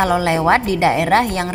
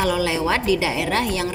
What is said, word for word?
kalau lewat di daerah yang